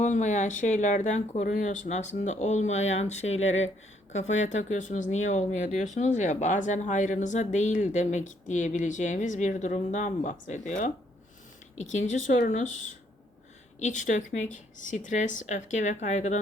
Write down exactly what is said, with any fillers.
olmayan şeylerden korunuyorsun. Aslında olmayan şeyleri kafaya takıyorsunuz, niye olmuyor diyorsunuz ya, bazen hayrınıza değil demek diyebileceğimiz bir durumdan bahsediyor. İkinci sorunuz, iç dökmek, stres, öfke ve kaygıdan